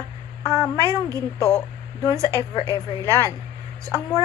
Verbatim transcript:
uh, mayroong ginto doon sa Ever Everland. So, ang mura